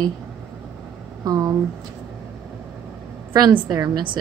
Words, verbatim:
um, friends there miss it.